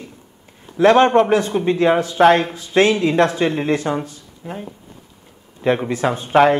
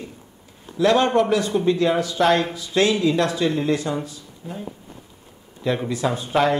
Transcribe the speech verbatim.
Labor problems could be there, strike, strained industrial relations, right? There could be some strike.